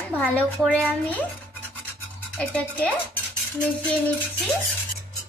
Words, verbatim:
ভালো করে আমি এটাকে মিশিয়ে নিচ্ছি।